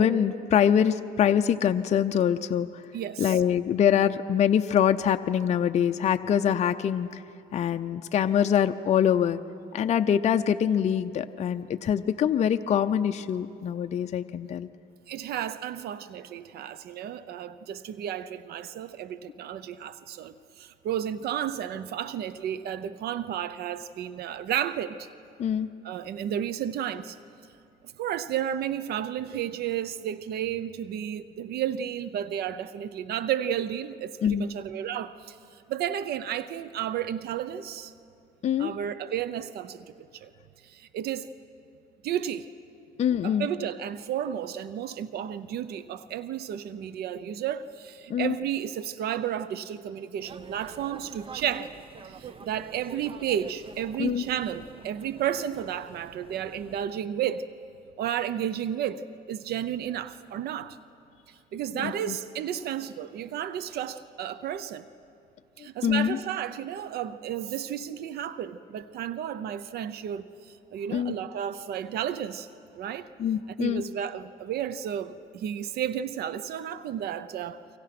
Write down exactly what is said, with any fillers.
And privacy privacy concerns also. Yes. Like there are many frauds happening nowadays. Hackers are hacking and scammers are all over. And our data is getting leaked and it has become very common issue nowadays, I can tell. It has, unfortunately, it has. You know, uh, just to reiterate myself, every technology has its own pros and cons, and unfortunately, uh, the con part has been uh, rampant Mm. uh, in, in the recent times. Of course, there are many fraudulent pages. They claim to be the real deal, but they are definitely not the real deal. It's pretty much other way around. But then again, I think our intelligence, our Mm. awareness comes into picture. It is duty, a Mm. pivotal and foremost and most important duty of every social media user, Mm. every subscriber of digital communication platforms to check that every page, every Mm. channel, every person for that matter, they are indulging with or are engaging with is genuine enough or not. Because that Okay. is indispensable. You can't distrust a a person. As a matter of Mm. fact, you know, uh, uh, this recently happened, but thank God my friend showed, uh, you know, a Mm. lot of uh, intelligence, right? Mm. And he was Mm. wa- aware, so he saved himself. It so happened that. Uh,